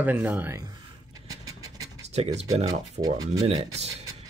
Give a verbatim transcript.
seven nine. This ticket's been out for a minute.